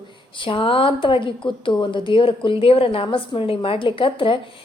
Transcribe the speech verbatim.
ಶಾಂತವಾಗಿ ಕೂತು ಒಂದು ದೇವರ ಕುಲದೇವರ ನಾಮಸ್ಮರಣೆ ಮಾಡ್ಲಿಕ್ಕತ್ರ